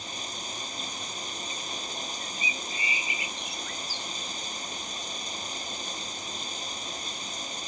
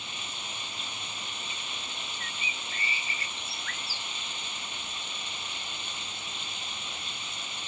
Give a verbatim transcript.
(no speech)